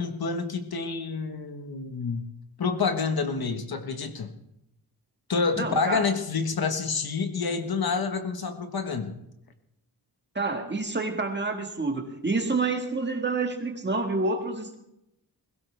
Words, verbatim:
um plano que tem propaganda no meio, tu acredita? Tu, tu Não, paga a cara, Netflix pra assistir e aí do nada vai começar uma propaganda. cara, isso aí pra mim é um absurdo. E isso não é exclusivo da Netflix, não, viu? Outros